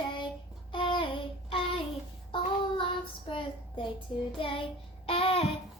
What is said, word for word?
Hey, hey, hey, oh, love's birthday today. Hey.